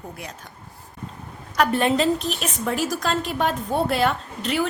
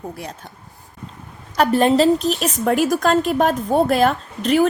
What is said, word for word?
हो गया था। अब लंदन की इस बड़ी दुकान के बाद वो गया ड्रू